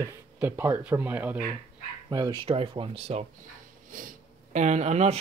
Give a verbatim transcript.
the part from my other my other Strife one. So, and I'm not sure